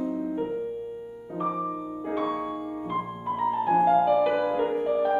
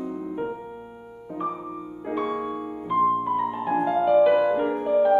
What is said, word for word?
(no speech)